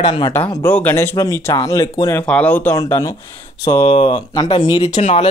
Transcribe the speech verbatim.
అనమాట. Bro Ganesh bro మీ channel ఎక్కువ నేను ఫాలో అవుతూ ఉంటాను. సో అంటే మీరు ఇచ్చిన నాలెడ్జ్